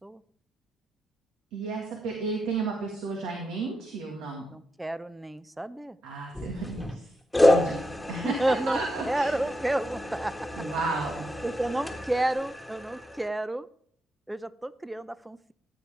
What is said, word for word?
Tô. E essa pe ele tem uma pessoa já em mente ou não? Não quero nem saber. Ah, você não quis. Entendi. Eu não quero perguntar. Uau. Porque eu não quero, eu não quero, eu já tô criando a fanfic.